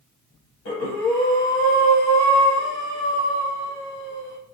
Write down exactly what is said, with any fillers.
(no speech)